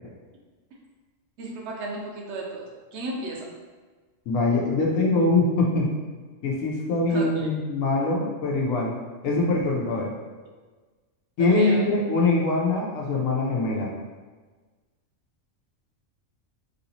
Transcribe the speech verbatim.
Disculpa que ande un poquito de tos. ¿Quién empieza? Vaya, yo tengo uno que sí está Ok, bien malo, pero igual, es súper corto. A ver, ¿quién ok, le a ver. dice una iguana a su hermana gemela?